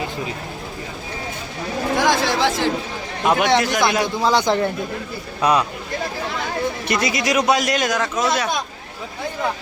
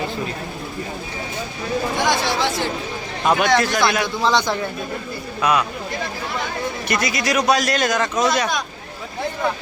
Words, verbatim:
सुरी हा बत्तीसला दिला तुम्हाला सगळ्यांचे. हा किती किती रुपयाला दिले जरा कळू द्या.